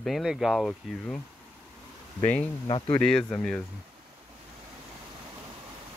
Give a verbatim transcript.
Bem legal aqui, viu? Bem natureza mesmo.